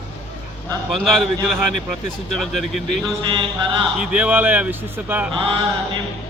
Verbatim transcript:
బంగారు విగ్రహాన్ని ప్రతిష్ఠించడం జరిగింది. ఈ దేవాలయ విశిష్టత